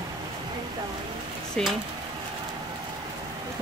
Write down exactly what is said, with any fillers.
Sí.